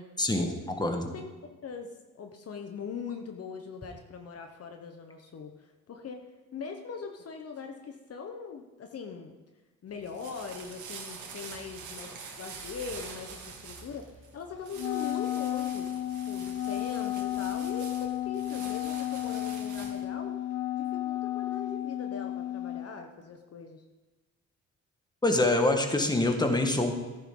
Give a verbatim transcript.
Sim, Não concordo. tem muitas opções muito boas de lugares para morar fora da Zona Sul, porque mesmo as opções de lugares que são, assim, melhores, assim, que tem mais, mais lazer, mais infraestrutura, elas acabam sendo muito longe, tipo, do centro e tal, e aí fica difícil, mesmo a pessoa morando num lugar legal, dificulta a qualidade de vida dela para trabalhar e fazer as coisas. Pois é, eu acho que assim, eu também sou